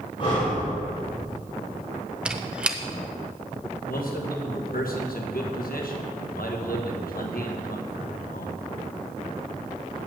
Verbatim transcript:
Most of them were persons in good position, might have lived in plenty and comfort.